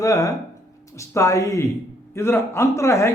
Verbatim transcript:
ಸ್ಥಾಯಿ ಇದರ ಅಂತರ ಹೇಗೆ